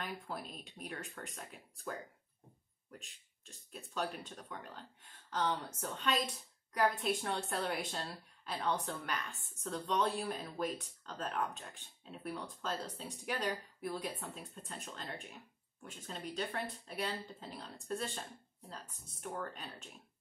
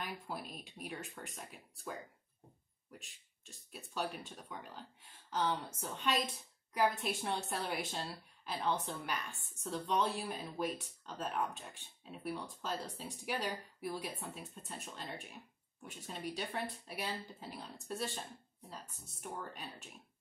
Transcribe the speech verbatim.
nine point eight meters per second squared, which just gets plugged into the formula. Um, so height, gravitational acceleration, and also mass. So the volume and weight of that object. And if we multiply those things together, we will get something's potential energy, which is going to be different, again, depending on its position. And that's stored energy.